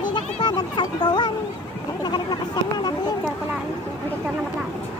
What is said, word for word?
Hindi na kita, nag-South Gowan. Nagalit na pasyang na, nag-picture ko lang. Ang picture na matla.